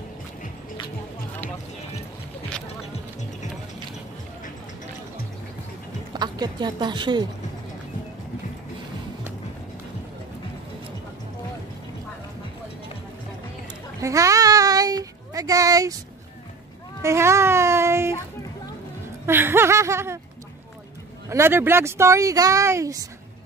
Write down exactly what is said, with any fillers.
Aakyat yata siya. Hey, hi! Hi, guys! Hey, hi! Another vlog story, guys!